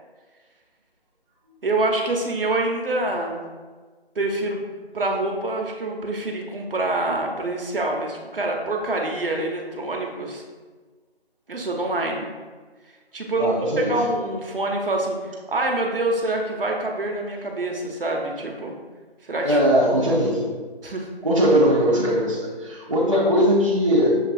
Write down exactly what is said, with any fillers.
Eu acho que assim, eu ainda prefiro pra roupa, acho que eu vou preferir comprar presencial, mas tipo, cara, porcaria, eletrônicos, eu sou do online. Tipo, eu não Ah, com vou pegar certeza. um fone e falar assim, ai meu Deus, será que vai caber na minha cabeça, sabe? Tipo, será que. É, com certeza. Com certeza não quebra essa cabeça. Outra coisa que